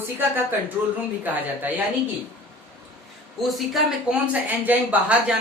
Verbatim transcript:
कोशिका का control room भी कहा जाता है। यानी कि कोशिका में कौन सा एंजाइम बाहर जाना